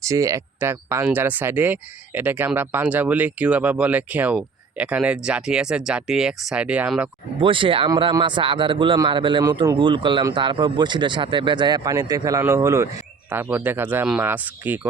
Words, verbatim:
হচ্ছে একটা পাঞ্জার সাইডে, এটাকে আমরা পাঞ্জা বলি, কেউ আবার বলে খেও। এখানে জাটি আছে, জাটি এক সাইডে আমরা বসে আমরা মাছা আদারগুলো মার্বেলের মতন গুল করলাম, তারপর বসিটার সাথে বেজায় পানিতে ফেলানো হলো। তারপর দেখা যায় মাছ কি